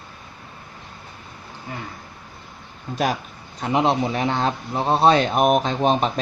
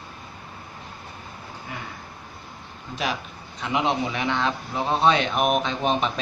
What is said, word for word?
หลังจากขันน็อตออกหมดแล้วนะครับเราก็ค่อยเอาไขควงปักไป